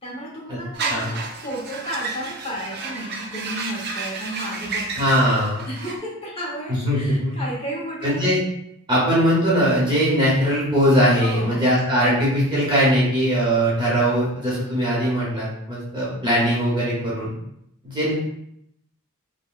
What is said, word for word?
त्यामुळे तुम्हाला फोटो काढताना कळायचं नाही की कोणी हसतंय का मागे बघतंय. हां. त्यामुळे काही-काही म्हटलं म्हणजे आपण म्हणतो ना, जे नॅचरल पोज आहे, हो. म्हणजे असं आर्टिफिशियल काही नाही, की अ, ठराव जसं तुम्ही आधी म्हटलात, मस्त प्लॅनिंग वगैरे करून जे